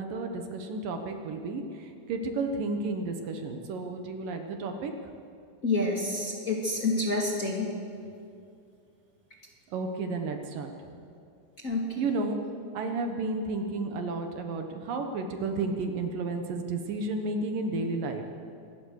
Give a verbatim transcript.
The discussion topic will be critical thinking discussion. So, do you like the topic? Yes, it's interesting. Okay, then let's start. You Okay. know, I have been thinking a lot about how critical thinking influences decision making in daily life.